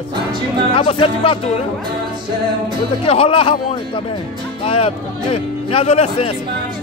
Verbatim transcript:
Ah, você é de Iguatu, né? Isso aqui é Rolar Ramon também, na época, minha adolescência.